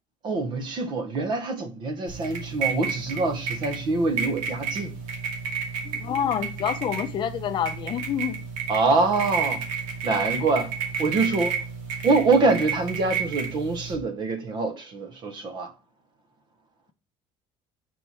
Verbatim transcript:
哦，我没去过，原来它总店在三区吗？我只知道十三区，因为离我家近。哦，主要是我们学校就在那边。哦，难怪，我就说，我我感觉他们家就是中式的那个挺好吃的，说实话。